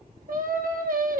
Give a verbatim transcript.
(no speech)